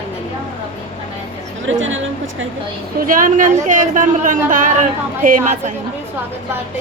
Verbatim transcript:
सुजानगंज के एकदम रंगदार फेमस है।